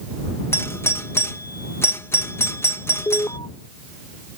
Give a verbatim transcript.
(no speech)